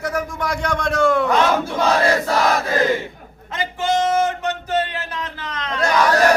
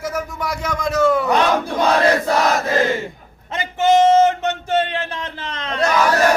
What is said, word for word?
कदम तुम आगे बढ़ो, हम तुम्हारे साथ हैं। अरे कौन बनतोय येणार ना?